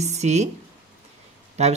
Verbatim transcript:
C.